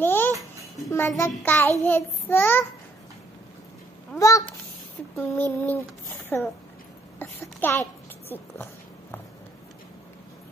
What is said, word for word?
मला काय घ्यायचं बॉक्स मिनीचं असं कॅट